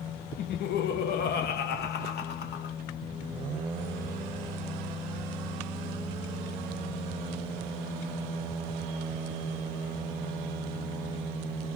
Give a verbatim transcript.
(no speech)